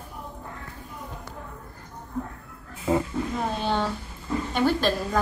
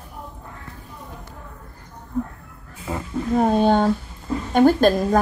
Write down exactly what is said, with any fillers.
Rồi em quyết định là